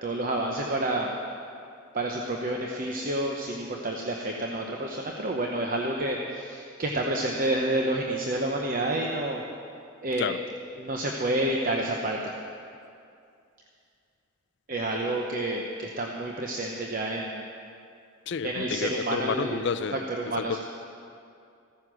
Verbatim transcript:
todos los avances para, para su propio beneficio, sin importar si le afectan a otra persona, pero bueno, es algo que, que está presente desde los inicios de la humanidad y no, eh, claro. no se puede evitar esa parte. Es algo que, que está muy presente ya en, sí, en el ser humano, humano nunca se, el factor humano.